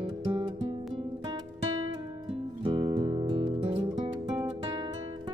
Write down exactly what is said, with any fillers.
(no speech)